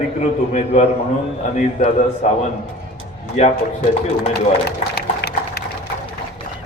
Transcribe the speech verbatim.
अधिकृत उमेदवार म्हणून अनिलदादा सावंत या पक्षाचे उमेदवार आहेत।